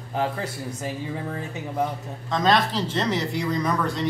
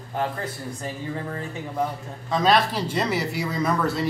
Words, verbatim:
Uh, Christian saying, do you remember anything about... Uh... I'm asking Jimmy if he remembers any